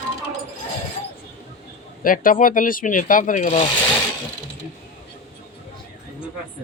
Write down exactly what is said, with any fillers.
একটা পঁয়তাল্লিশ মিনিট তাড়াতাড়ি করো।